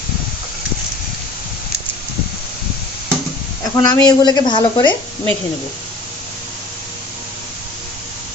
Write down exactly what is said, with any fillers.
এখন আমি এগুলোকে ভালো করে মেখে নেব।